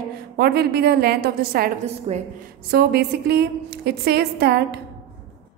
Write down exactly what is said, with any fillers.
what will be the length of the side of the square? So basically it says that